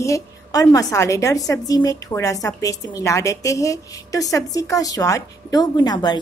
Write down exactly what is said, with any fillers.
है और मसालेदार सब्जी में थोड़ा सा पेस्ट मिला देते हैं तो सब्जी का स्वाद दो गुना बढ़